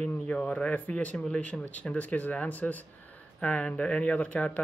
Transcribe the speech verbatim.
in your F E A simulation, which in this case is ANSYS, and any other C A D